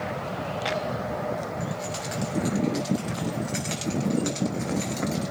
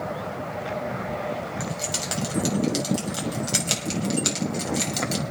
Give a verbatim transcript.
(no speech)